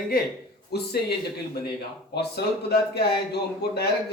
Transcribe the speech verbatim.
उससे ये जटिल बनेगा। और सरल पदार्थ क्या है, जो हमको डायरेक्ट